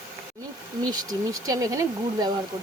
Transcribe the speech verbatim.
মিষ্টি মিষ্টি আমি এখানে গুড় ব্যবহার করছি।